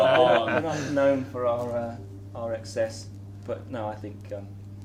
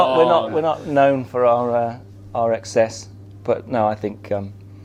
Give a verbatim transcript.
We're not, we're not known for our, uh, our excess, but no, I think um,